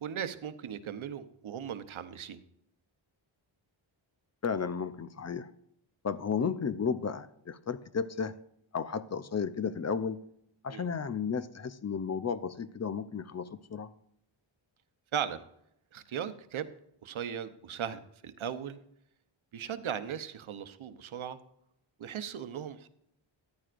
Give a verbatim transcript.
والناس ممكن يكمّلوا وهُم متحمّسين. فعلًا ممكن صحيح. طب هو ممكن الجروب بقى يختار كتاب سهل أو حتى قصير كده في الأول عشان إمم. يعني الناس تحس إن الموضوع بسيط كده وممكن يخلصوه بسرعة؟ فعلًا اختيار كتاب قصير وسهل في الأول بيشجّع الناس يخلّصوه بسرعة ويحسّوا إنّهم